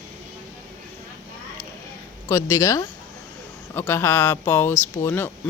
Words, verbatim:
కొద్దిగా ఒక పావు స్పూను